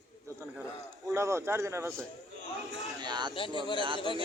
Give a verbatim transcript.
যতন খারাপ উল্টা বাও চার দিনের আছে